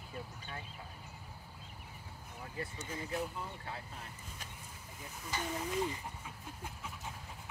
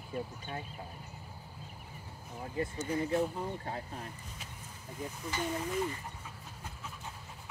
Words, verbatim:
Killed the typhoid. Well, I guess we're going to go home, Kai-Fan. I guess we're going to leave.